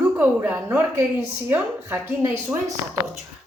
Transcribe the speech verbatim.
Buruko ura nork egin zion jakin nahi zuen Satortxoa.